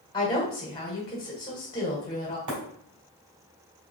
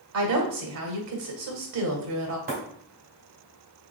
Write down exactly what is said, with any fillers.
I don't see how you can sit so still through it all.